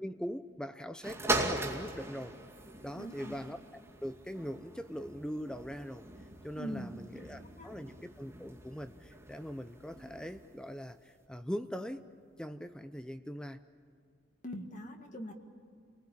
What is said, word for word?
nghiên cứu và khảo sát ở một ngưỡng nhất định rồi. Đó, thì và nó đạt được cái ngưỡng chất lượng đưa đầu ra rồi. Cho nên là mình nghĩ là đó là những cái phần thưởng của mình để mà mình có thể, gọi là, ờ, hướng tới trong cái khoảng thời gian tương lai. Ừm, đó, nói chung là